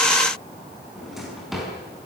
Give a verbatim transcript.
(no speech)